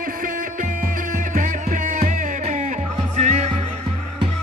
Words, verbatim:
(no speech)